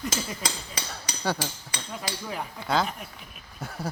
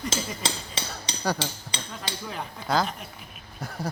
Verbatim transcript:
ถ้าใครช่วยอ่ะฮะ